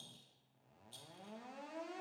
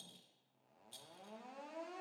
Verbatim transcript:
(no speech)